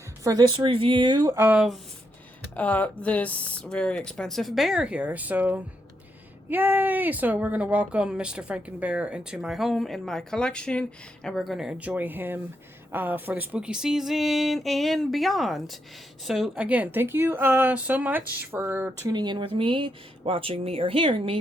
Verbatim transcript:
for this review of uh, this very expensive bear here. So, yay! So we're going to welcome Mister Frankenbear into my home and my collection, and we're going to enjoy him uh, for the spooky season and beyond. So again, thank you uh, so much for tuning in with me, watching me, or hearing me